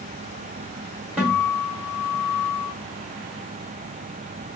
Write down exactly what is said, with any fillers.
(no speech)